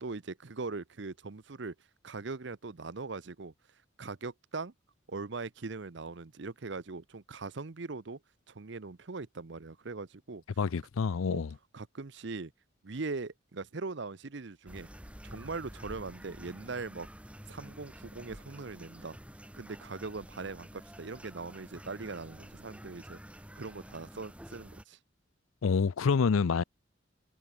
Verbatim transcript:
또 이제 그거를 그 점수를 가격이랑 또 나눠가지고 가격당 얼마의 기능을 나오는지 이렇게 해가지고 좀 가성비로도 정리해 놓은 표가 있단 말이야. 그래가지고 대박이구나. 어. 어. 가끔씩 위에 그러니까 새로 나온 시리즈 중에 정말로 저렴한데 옛날 막 삼공구공에 성능을 낸다. 근데 가격은 반에 반값이다. 이런 게 나오면 이제 난리가 나는 거지. 사람들이 이제 그런 거 다 쓰는 거지. 어, 그러면은 만